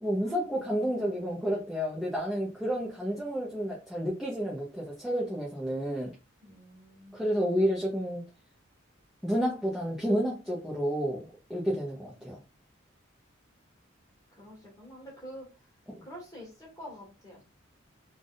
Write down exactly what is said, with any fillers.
뭐 무섭고 감동적이고 그렇대요. 근데 나는 그런 감정을 좀 잘 느끼지는 못해서 책을 통해서는. 그래서 오히려 조금 문학보다는 비문학 쪽으로 읽게 되는 것 같아요. 그러시구나. 근데 그 그럴 수 있을 것 같아요.